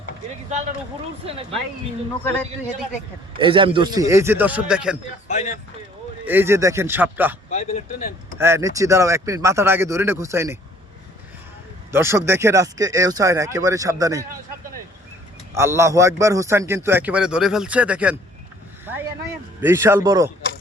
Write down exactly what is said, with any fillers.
এই যে আমি দোষী, এই যে দর্শক দেখেন, এই যে দেখেন সাপটা। হ্যাঁ নিচ্ছি, দাঁড়াও এক মিনিট, মাথাটা আগে ধরে নে, খুঁচাইনি। দর্শক দেখেন আজকে এ হুসাইন একেবারে সাবধানে। আল্লাহু আকবার, হুসাইন কিন্তু একেবারে ধরে ফেলছে। দেখেন বিশাল বড়।